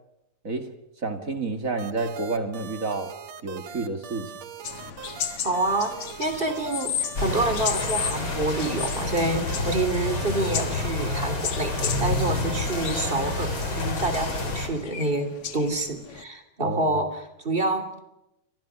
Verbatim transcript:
诶，想听你一下你在国外有没有遇到有趣的事情？好啊，因为最近很多人都有去韩国旅游嘛，所以我其实最近也有去韩国那边，但是我是去首尔，就是大家常去的那个都市，然后主要